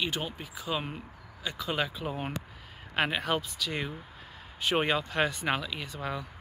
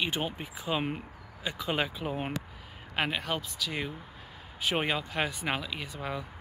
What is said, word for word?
you don't become a colour clone, and it helps to show your personality as well.